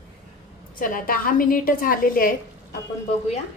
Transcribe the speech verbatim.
चला दहा मिनिट झालेले आहेत, आपण बघूया